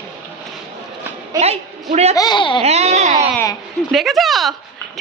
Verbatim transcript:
এই উড়ে যাচ্ছে, হ্যাঁ দেখেছো?